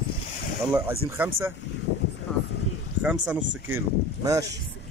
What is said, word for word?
يلا عايزين خمسة خمسة نص كيلو. ماشي.